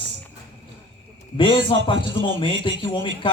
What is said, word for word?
Mesmo a partir do momento em que o homem cai